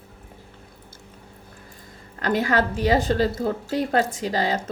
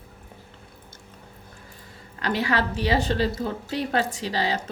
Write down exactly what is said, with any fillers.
আমি হাত দিয়ে আসলে ধরতেই পারছি না, এত